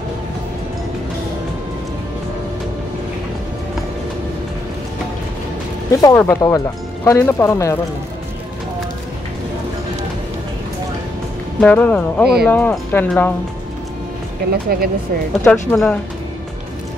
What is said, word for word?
May power ba to? Wala. Kanina parang meron. Meron ano? Oh, wala. ten lang. Kaya mas maganda sir. O-charge mo na.